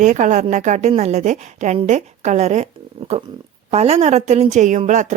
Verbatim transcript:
ഒരേ കളറിനെക്കാട്ടും നല്ലത് രണ്ട് കളറ് പല നിറത്തിലും ചെയ്യുമ്പോൾ അത്ര